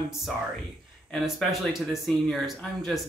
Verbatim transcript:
I'm sorry. And especially to the seniors, I'm just